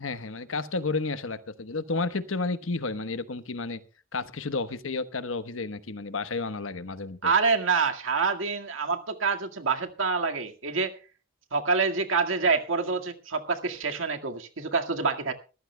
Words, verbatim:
হ্যাঁ হ্যাঁ, মানে কাজটা করে নিয়ে আসা লাগতেছে। তো তোমার ক্ষেত্রে মানে কি হয়, মানে এরকম কি মানে কাজ কি শুধু অফিসেই কারোর অফিসেই নাকি মানে বাসায়ও আনা লাগে মাঝে মধ্যে? আরে না, সারাদিন আমার তো কাজ হচ্ছে বাসার টানা লাগে। এই যে সকালে যে কাজে যায়, পরে তো হচ্ছে সব কাজকে শেষ হয় নাকি অফিস, কিছু কাজ তো হচ্ছে বাকি থাকে।